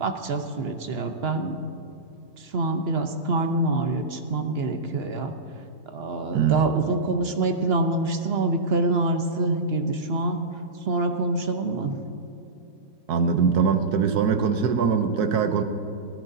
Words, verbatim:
Bakacağız sürece ya. Ben şu an biraz karnım ağrıyor. Çıkmam gerekiyor ya. Aa, Daha Hımm. uzun konuşmayı planlamıştım ama bir karın ağrısı girdi şu an. Sonra konuşalım mı? Anladım, tamam. Tabii sonra konuşalım ama mutlaka kon